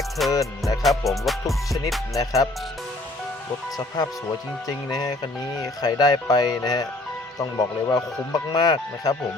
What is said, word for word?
เทิร์นนะครับผมรถทุกชนิดนะครับรถสภาพสวยจริงๆนะฮะคันนี้ใครได้ไปนะฮะต้องบอกเลยว่าคุ้มมากๆนะครับผม